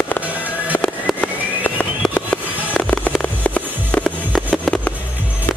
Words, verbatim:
(no speech)